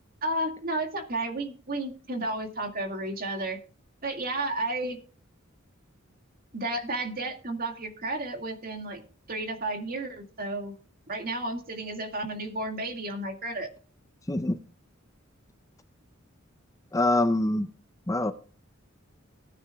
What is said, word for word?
Uh, no, it's okay. We we tend to always talk over each other. But yeah, I that bad debt comes off your credit within like three to five years. So right now I'm sitting as if I'm a newborn baby on my credit. um, wow.